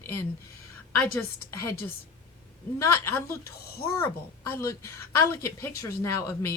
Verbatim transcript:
and I just had just not, I looked horrible. I look, I look at pictures now of me